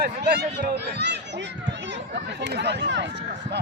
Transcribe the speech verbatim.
Сюди ще берете.